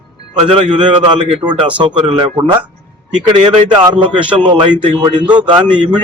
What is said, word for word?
ప్రజలకు వినియోగదారులకు ఎటువంటి అసౌకర్యం లేకుండా ఇక్కడ ఏదైతే ఆరు లొకేషన్ లో లైన్ తెగిపడిందో దాన్ని ఇమీడియట్